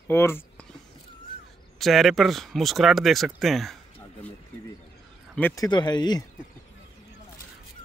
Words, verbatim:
और चेहरे पर मुस्कुराहट देख सकते हैं। मेथी तो है ही।